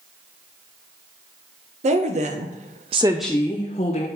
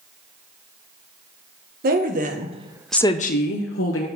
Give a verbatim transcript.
"There, then," said she, holding